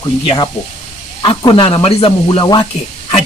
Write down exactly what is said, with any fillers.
kuingia hapo. Ako na anamaliza muhula wake.